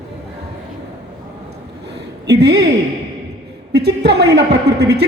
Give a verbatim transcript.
ఇది విచిత్రమైన ప్రకృతి. విచిత్ర